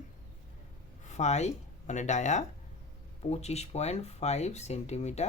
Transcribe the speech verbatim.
five মানে dia পঁচিশ point five centimetre